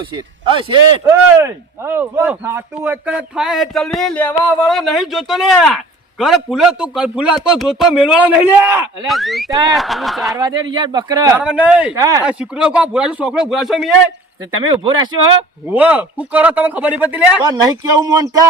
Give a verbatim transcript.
શેઠ આ શેઠ ઓય થાતું એક થાય ચલવી લેવા વાળો નહીં જોતો ને ઘર ફૂલો તું કર ફૂલા તો જોતો મેળવાળો નહીં લે અલ્યા જોઈતા તું ચારવા દે યાર બકરા ચારવા નહીં આ શુક્રો કો ભુરાજો છોકરો ભુરાજો મે તમે ઉભો રાખ્યો હો હું કરો તમે ખબર નહીં પડતી લે પણ નહીં કેવું મોનતા